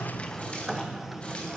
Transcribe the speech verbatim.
(no speech)